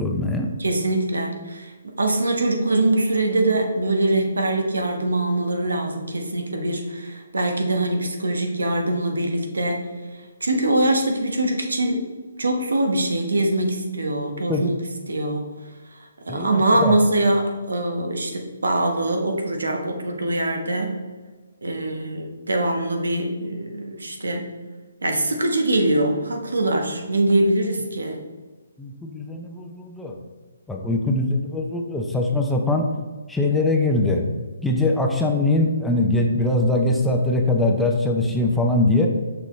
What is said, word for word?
sormaya. Kesinlikle. Aslında çocukların bu sürede de böyle rehberlik yardımı almaları lazım. Kesinlikle bir belki de hani psikolojik yardımla birlikte. Çünkü o yaştaki bir çocuk için çok zor bir şey. Gezmek istiyor, Hı hı. tozmak istiyor. Ee, Ama Mutlaka. masaya e, işte bağlı oturacak, oturduğu yerde e, devamlı bir e, işte yani sıkıcı geliyor. Haklılar. Ne diyebiliriz ki? Uyku düzeni bozuldu. Bak uyku düzeni bozuldu. Saçma sapan şeylere girdi. Gece akşamleyin hani ge- biraz daha geç saatlere kadar ders çalışayım falan diye